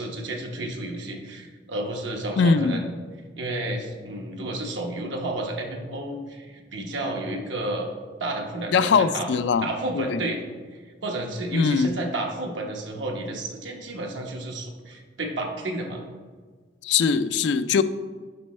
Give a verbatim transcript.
是直接就退出游戏，而不是想说可能嗯因为嗯，如果是手游的话或者 M M O 比较有一个大的困难点，在比较耗打副打时了，副本对，对，或者是尤其是在嗯，打副本的时候，你的时间基本上就是说被绑定的嘛。是是，就